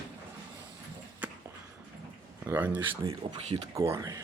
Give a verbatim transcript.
ранішній обхід коней.